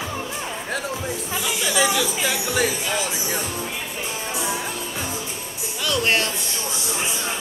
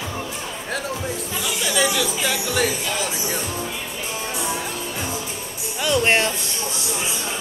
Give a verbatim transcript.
That don't make sense. I think they just calculated all together. Oh, well.